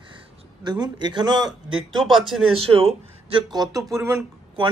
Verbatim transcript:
দেখুন এখানেও দেখতেও পাচ্ছেন এসেও যে কত পরিমাণ